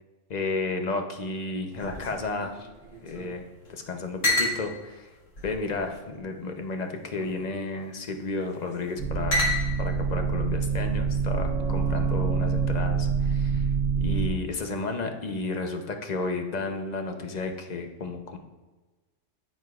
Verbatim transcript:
Eh, no, aquí en la casa, eh, descansando un poquito. Ve, mira, eh, imagínate que viene Silvio Rodríguez para, para acá, para Colombia este año. Estaba comprando unas entradas y esta semana y resulta que hoy dan la noticia de que como, como